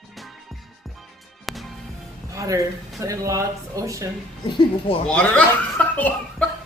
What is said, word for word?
Water. Put in logs. Ocean. Water. Water.